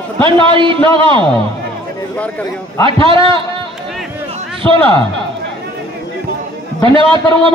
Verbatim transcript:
कन्नौरी नौगांव अठारह सोलह। धन्यवाद करूंगा।